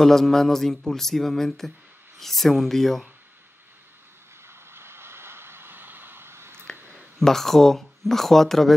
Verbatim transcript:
las manos impulsivamente y se hundió. Bajó, bajó a través